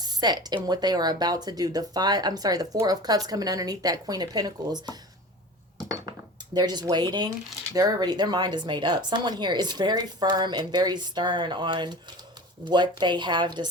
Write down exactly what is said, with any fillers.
set in what they are about to do. The five, I'm sorry, the Four of Cups coming underneath that Queen of Pentacles. They're just waiting. They're already, their mind is made up. Someone here is very firm and very stern on what they have